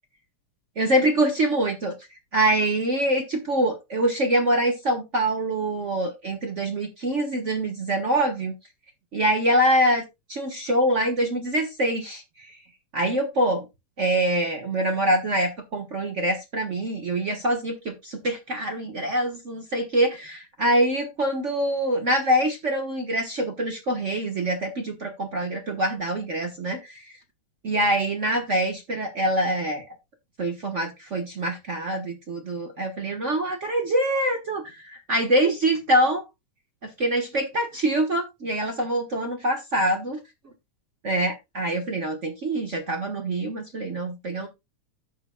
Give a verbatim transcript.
Eu sempre curti muito. Aí, tipo, eu cheguei a morar em São Paulo entre dois mil e quinze e dois mil e dezenove, e aí ela tinha um show lá em dois mil e dezesseis. Aí eu, pô, é, o meu namorado na época comprou um ingresso pra mim, e eu ia sozinha, porque super caro o ingresso, não sei o quê. Aí, quando, na véspera, o ingresso chegou pelos Correios, ele até pediu pra comprar o ingresso, pra eu guardar o ingresso, né? E aí, na véspera, ela é, foi informado que foi desmarcado e tudo. Aí eu falei, não acredito! Aí, desde então, eu fiquei na expectativa, e aí ela só voltou ano passado, né? Aí eu falei, não, eu tenho que ir. Já tava no Rio, mas falei, não, vou pegar um.